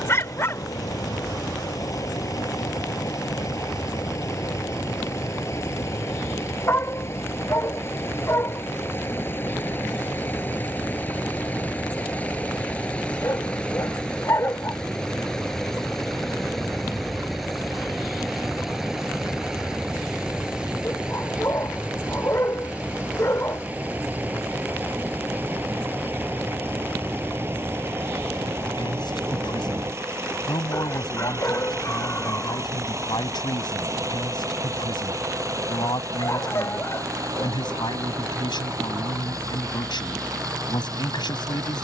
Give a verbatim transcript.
Gilmore was wanted to command the indictment of high treason against the prisoner, broad military, and his high reputation for learning and virtue was anxiously desired